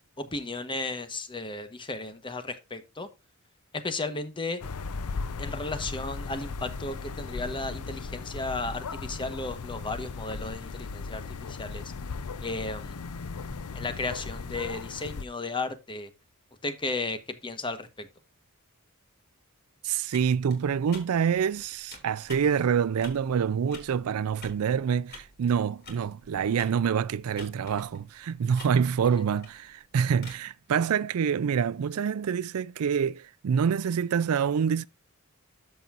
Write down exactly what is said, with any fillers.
opiniones eh, diferentes al respecto, especialmente en relación al impacto que tendría la inteligencia artificial, los, los varios modelos de inteligencia artificiales eh, en la creación de diseño, de arte. ¿Usted qué, qué piensa al respecto? Si tu pregunta es así, redondeándomelo mucho para no ofenderme, no, no, la I A no me va a quitar el trabajo, no hay forma. Pasa que, mira, mucha gente dice que no necesitas a un diseñador